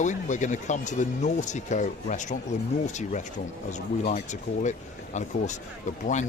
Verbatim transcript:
We're going to come to the Nautico restaurant, or the Naughty restaurant as we like to call it, and of course the brand